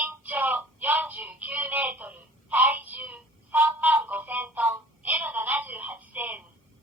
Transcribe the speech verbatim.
長よんじゅうきゅうメートル、体重さんまんごせんトン、エムななじゅうはち セール。